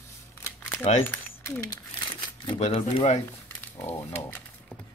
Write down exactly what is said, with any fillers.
Right? You better be right. Oh no.